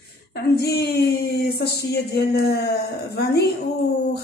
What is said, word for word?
عندي ساشيه ديال فاني و